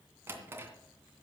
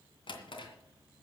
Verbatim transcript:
(no speech)